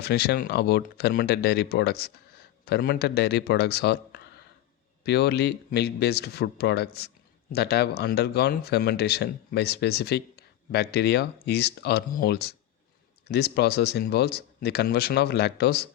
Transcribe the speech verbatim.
Definition about fermented dairy products. Fermented dairy products are purely milk-based food products that have undergone fermentation by specific bacteria, yeast, or molds. This process involves the conversion of lactose